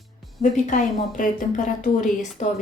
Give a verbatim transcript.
Випікаємо при температурі сто